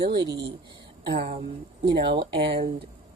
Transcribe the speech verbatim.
ability, um, you know, and